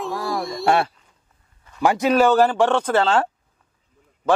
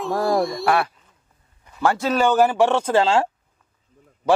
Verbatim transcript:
మంచిని లేవు కానీ బర్రె వస్తుందేనా?